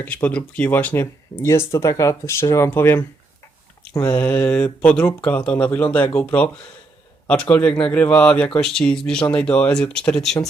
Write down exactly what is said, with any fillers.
jakieś podróbki właśnie. Jest to taka, szczerze wam powiem, yy, podróbka, to ona wygląda jak GoPro, aczkolwiek nagrywa w jakości zbliżonej do S J cztery tysiące